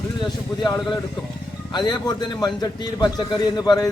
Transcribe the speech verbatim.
ഇതിനുശേഷം പുതിയ ആളുകളെ എടുക്കും. അതേപോലെ തന്നെ മൺചട്ടിയിൽ പച്ചക്കറി എന്ന് പറയുന്നത്